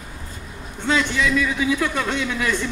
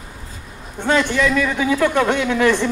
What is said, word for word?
Знаете, я имею в виду не только временное землетрясение,